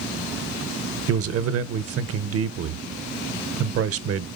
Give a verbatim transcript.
He was evidently thinking deeply, and Bryce made